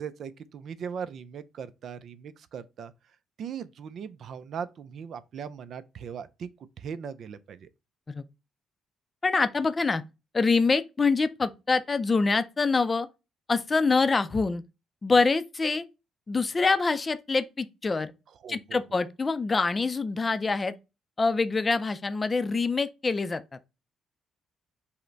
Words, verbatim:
गरजेचं आहे, की तुम्ही जेव्हा रिमेक करता, रिमिक्स करता, ती जुनी भावना तुम्ही आपल्या मनात ठेवा. ती कुठे न गेलं पाहिजे. बरोबर. पण आता बघा ना, रिमेक म्हणजे फक्त आता जुन्याचं नवं असं न राहून, बरेचसे दुसऱ्या भाषेतले पिक्चर, हो, हो, हो. चित्रपट किंवा गाणी सुद्धा जी आहेत, अ, वेगवेगळ्या भाषांमध्ये रिमेक केले जातात.